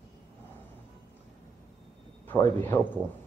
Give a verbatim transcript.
Probably be helpful.